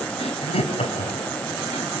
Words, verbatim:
(no speech)